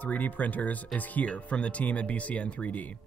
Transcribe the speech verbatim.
three D printers is here from the team at B C N three D.